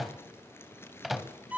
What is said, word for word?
(no speech)